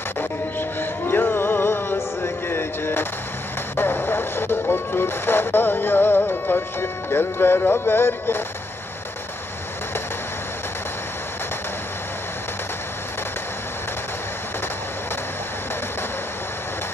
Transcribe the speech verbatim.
Yaz gece otur saraya karşı, gel beraber gel.